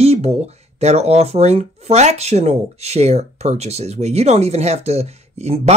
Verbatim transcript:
Webull that are offering fractional share purchases where you don't even have to buy